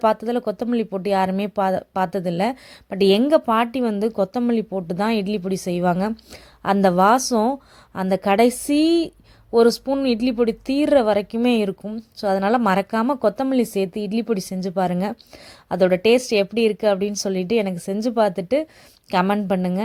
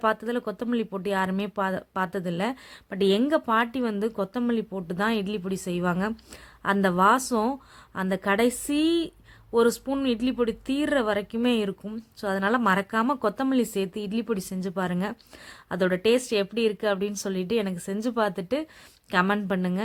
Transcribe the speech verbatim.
பார்த்ததில் கொத்தமல்லி போட்டு யாருமே பா பார்த்ததில்ல. பட் எங்கள் பாட்டி வந்து கொத்தமல்லி போட்டு தான் இட்லி பொடி செய்வாங்க. அந்த வாசம் அந்த கடைசி ஒரு ஸ்பூன் இட்லி பொடி தீர்ற வரைக்குமே இருக்கும். ஸோ அதனால் மறக்காமல் கொத்தமல்லி சேர்த்து இட்லி பொடி செஞ்சு பாருங்கள். அதோட டேஸ்ட் எப்படி இருக்குது அப்படின்னு சொல்லிவிட்டு எனக்கு செஞ்சு பார்த்துட்டு கமெண்ட் பண்ணுங்கள்.